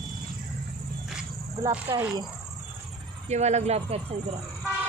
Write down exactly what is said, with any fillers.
गुलाब का है ये ये वाला गुलाब का अच्छा दिख रहा है।